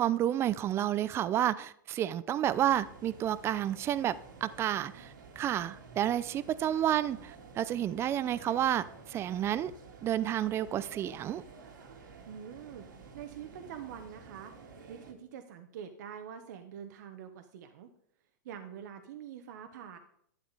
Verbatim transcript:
ความรู้ใหม่ของเราเลยค่ะว่าเสียงต้องแบบว่ามีตัวกลางเช่นแบบอากาศค่ะแล้วในชีวิตประจำวันเราจะเห็นได้ยังไงคะว่าแสงนั้นเดินทางเร็วกว่าเสียงอืมในชีวิตประจำวันนะคะวิธีที่จะสังเกตได้ว่าแสงเดินทางเร็วกว่าเสียงอย่างเวลาที่มีฟ้าผ่า